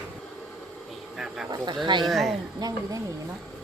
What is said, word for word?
นี่น้ำล้างโคกเลยตะไคร้ห้องย่างอยู่ได้หนิเนาะ